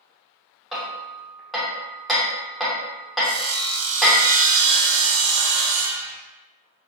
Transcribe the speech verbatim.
(no speech)